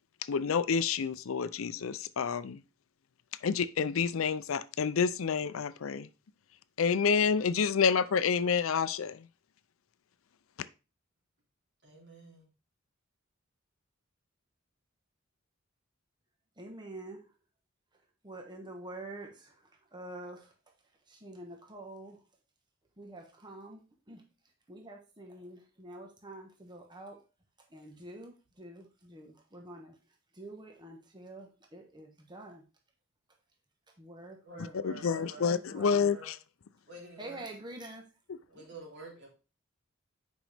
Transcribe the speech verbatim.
with no issues, Lord Jesus. Um, and in these names, I, in this name, I pray. Amen. In Jesus' name, I pray. Amen. Ashe. Amen. Amen. Well, in the words of Sheena Nicole, we have come, we have seen. Now it's time to go out and do, do, do. We're going to do it until it is done. Work, work, work, work, work, work. Hey, hey, greetings. We go to work.